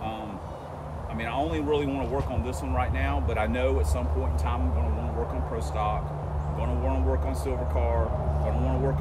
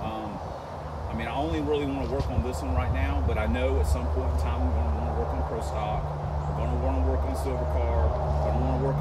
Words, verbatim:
Um, I mean, I only really want to work on this one right now, but I know at some point in time I'm going to want to work on Pro Stock. I'm going to want to work on Silver Car. I'm going to want to work